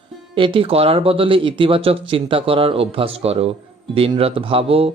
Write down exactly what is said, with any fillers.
এটি করার বদলে ইতিবাচক চিন্তা করার অভ্যাস করো। দিনরাত ভাবো